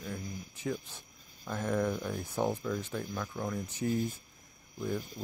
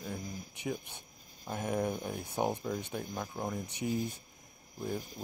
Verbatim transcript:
and chips. I had a Salisbury steak macaroni and cheese with